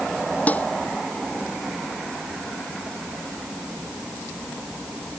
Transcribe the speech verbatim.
(no speech)